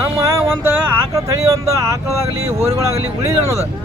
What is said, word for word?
ನಮ್ಮ ಒಂದು ಆಕಳ ತಳಿ ಒಂದು ಆಕಳಾಗಲಿ ಹೋರಿಗಳಾಗಲಿ ಉಳಿದ ಅನ್ನೋದು